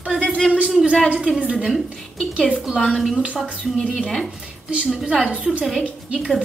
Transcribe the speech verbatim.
Patateslerin dışını güzelce temizledim. İlk kez kullandığım bir mutfak süngeriyle dışını güzelce sürterek yıkadım.